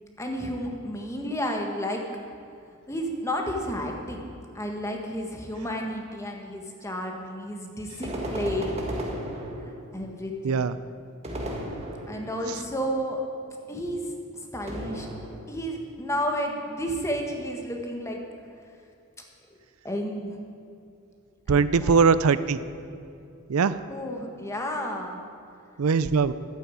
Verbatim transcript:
And hum- mainly I like his not his acting. I like his humanity and his charm, his discipline, everything. Yeah, And also he's stylish. He's now at this age he's looking like a twenty-four or thirty. Yeah, oh yeah. Mahesh Babu.